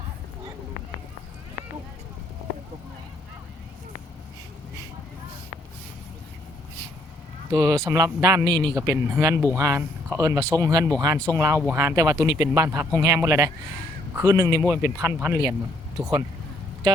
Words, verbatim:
ตัวสำหรับด้านนี้นี่ก็เป็นเฮือนบูฮานเขาเอิ้นว่าทรงเฮือนบูฮานทรงลาวบูฮานแต่ว่าตัวนี้เป็นบ้านพักโรงแรมหมดเลยได้คืนนึงนี่มันเป็นพันพันเหรียญทุกคน